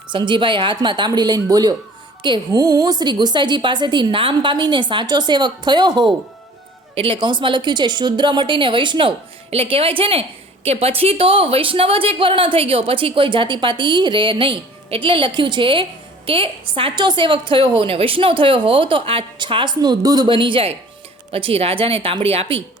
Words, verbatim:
સંઘજીભાઈ હાથમાં તાંબડી લઈને બોલ્યો કે હું શ્રી ગુસાઈજી પાસેથી નામ પામીને સાચો સેવક થયો હોઉં, એટલે કૌંસમાં લખ્યું છે શુદ્ર મટીને વૈષ્ણવ, એટલે કહેવાય છે ને કે પછી તો વૈષ્ણવ જ એક વર્ણ થઈ ગયો, પછી કોઈ જાતિપાતી રહે નહીં. એટલે લખ્યું છે કે સાચો સેવક થયો હોવ ને વૈષ્ણવ થયો હોવ તો આ છાસનું દૂધ બની જાય. પછી રાજાને તાંબડી આપી